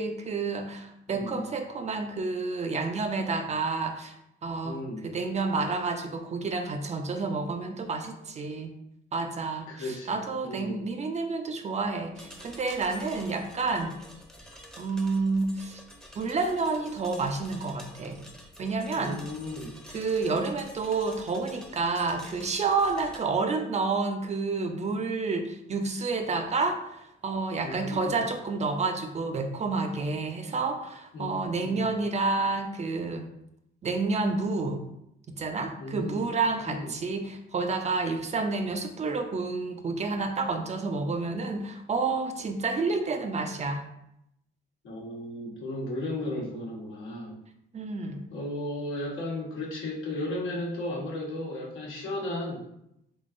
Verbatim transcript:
그 매콤 새콤한 그 양념에다가 어 그 음. 냉면 말아 가지고 고기랑 같이 얹어서 먹으면 또 맛있지. 맞아. 그렇지. 나도 냉 음. 비빔냉면도 좋아해. 근데 나는 약간 음 물냉면이 더 맛있는 것 같아. 왜냐면 음. 그 여름에 또 더우니까 그 시원한 그 얼음 넣은 그 물 육수에다가 어 약간 음. 겨자 쪼끔 넣어 가지고 매콤하게 해서 어 음. 냉면이랑 그 냉면 무 있잖아? 그 음. 무랑 음. 같이 거기다가 육삼냉면 숯불로 구운 고기 하나 딱 얹어서 먹으면은 어 진짜 힐링되는 맛이야. 어, 너는 물냉면을 좋아하는구나. 음. 어, 약간 그렇지. 또 여름에는 또 아무래도 약간 시원한